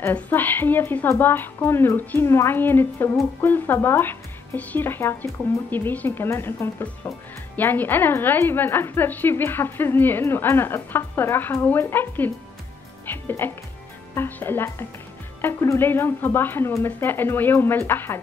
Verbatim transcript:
صحية في صباحكم، روتين معين تسووه كل صباح، هالشي رح يعطيكم موتيفيشن كمان انكم تصحوا. يعني انا غالبا اكثر شي بيحفزني انه انا اصحى الصراحة هو الاكل. بحب الاكل، بعشق الاكل، اكل ليلا صباحا ومساء ويوم الاحد.